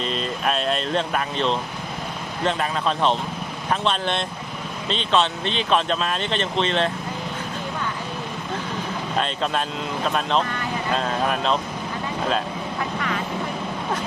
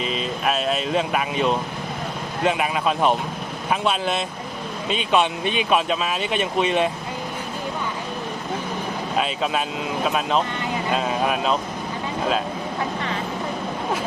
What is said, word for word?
ไอไอเรื่องดังอยู่เรื่องดังนครปฐมทั้งวันเลยนี่ก่อนนี่ก่อนจะมานี่ก็ยังคุยเลยไอ้กำนันกำนันนกอ่ากำนันนกนั่นแหละ